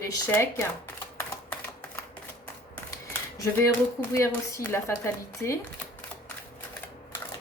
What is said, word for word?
l'échec. Je vais recouvrir aussi la fatalité.